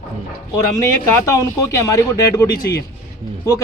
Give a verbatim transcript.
और हमने ये कहा था उनको कि हमारे को डेड बॉडी चाहिए, वो